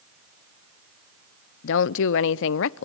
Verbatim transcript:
Don't do anything reckless.